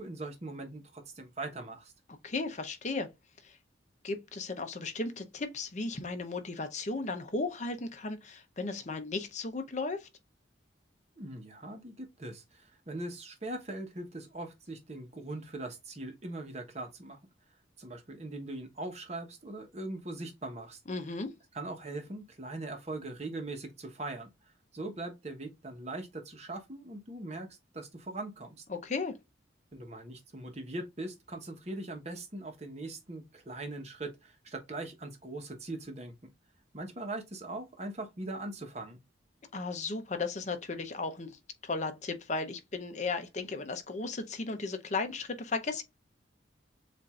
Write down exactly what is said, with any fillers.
in solchen Momenten trotzdem weitermachst. Okay, verstehe. Gibt es denn auch so bestimmte Tipps, wie ich meine Motivation dann hochhalten kann, wenn es mal nicht so gut läuft? Hm, Ja, die gibt es. Wenn es schwerfällt, hilft es oft, sich den Grund für das Ziel immer wieder klar zu machen. Zum Beispiel, indem du ihn aufschreibst oder irgendwo sichtbar machst. Mhm. Es kann auch helfen, kleine Erfolge regelmäßig zu feiern. So bleibt der Weg dann leichter zu schaffen und du merkst, dass du vorankommst. Okay. Wenn du mal nicht so motiviert bist, konzentriere dich am besten auf den nächsten kleinen Schritt, statt gleich ans große Ziel zu denken. Manchmal reicht es auch, einfach wieder anzufangen. Ah, super, das ist natürlich auch ein toller Tipp, weil ich bin eher ich denke immer an das große Ziel und diese kleinen Schritte vergesse